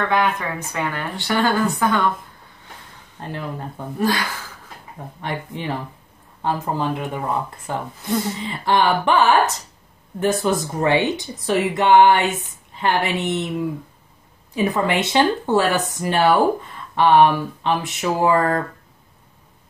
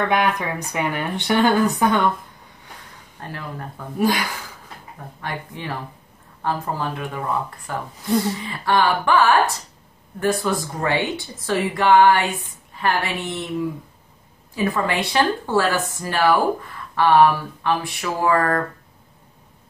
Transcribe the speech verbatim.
bathroom Spanish, so I know nothing. But I, you know, I'm from under the rock, so. uh, but this was great. So you guys have any information? Let us know. Um, I'm sure